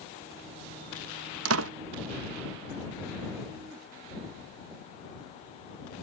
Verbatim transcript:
(no speech)